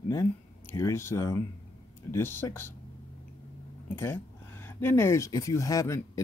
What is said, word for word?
And then here is um, disc six. Okay. Then there's, if you haven't